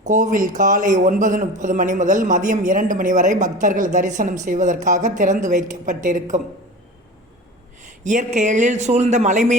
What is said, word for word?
கோவில் காலை ஒன்பது முப்பது மணி முதல் மதியம் இரண்டு மணி வரை பக்தர்கள் தரிசனம் செய்வதற்காக திறந்து வைக்கப்பட்டிருக்கும். இயற்கை எழில் சூழ்ந்த மலைமே